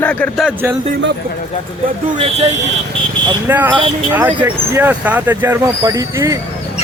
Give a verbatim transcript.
ના કરતા જલ્દીમાં બધું વેચાઈ ગયું. અમને આ જગ્યા સાત હજાર માં પડી હતી.